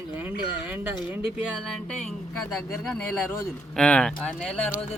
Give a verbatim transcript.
ఎండి ఎండ ఎండిపియాలంటే ఇంకా దగ్గరగా నెల రోజులు. ఆ నెల రోజుల